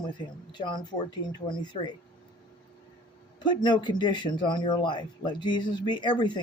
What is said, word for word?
with him. John fourteen twenty-three. Put no conditions on your life. Let Jesus be everything